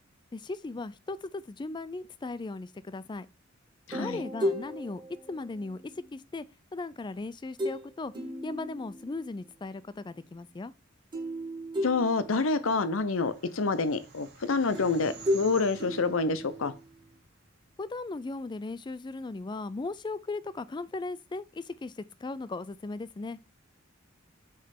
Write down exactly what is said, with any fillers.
で指示は一つずつ順番に伝えるようにしてください。はい。誰が何をいつまでにを意識して普段から練習しておくと現場でもスムーズに伝えることができますよ。じゃあ、誰が何をいつまでにを普段の業務でどう練習すればいいんでしょうか？普段の業務で練習するのには申し送りとかカンファレンスで意識して使うのがおすすめですね。